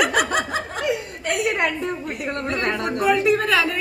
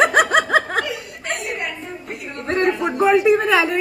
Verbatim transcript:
football ടീമിനെ